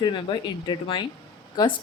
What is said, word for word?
Remember, intertwine, cusp,